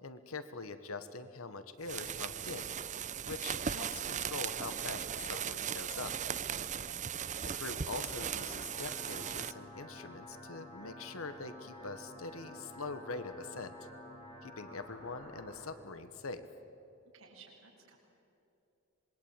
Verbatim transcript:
and carefully adjusting how much air is pumped in, which helps control how fast the submarine goes up. The crew also uses depth gauges and instruments to make sure they keep a steady, slow rate of ascent, keeping everyone and the submarine safe. Okay, sure.